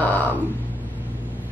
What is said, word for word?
Um,